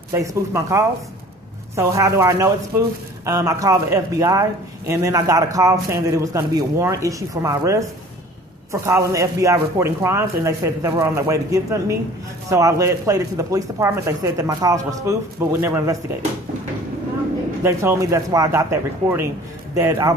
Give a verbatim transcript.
They spoofed my calls. So how do I know it's spoofed? Um, I called the F B I, and then I got a call saying that it was going to be a warrant issue for my arrest for calling the F B I reporting crimes, and they said that they were on their way to give them me. So I led, played it to the police department. They said that my calls were spoofed, but would never investigate it. They told me that's why I got that recording, that I